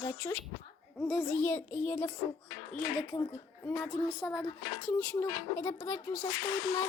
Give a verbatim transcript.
ጋቾች እንደዚህ እየለፉ እየደከምኩ እናቴ የሚሰራል ትንሽ እንደው የጠበቃችሁን ሰብስክራይብ